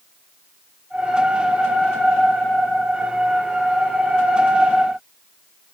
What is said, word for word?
(no speech)